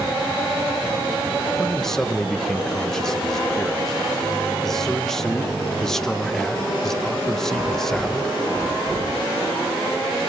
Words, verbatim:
Quentin suddenly became conscious of his appearance. His serge suit, his straw hat, his awkward seat in the saddle.